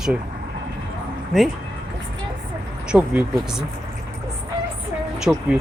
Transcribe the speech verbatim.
Şu. Ne? İstersin. Çok büyük be kızım. İstersin. Çok büyük.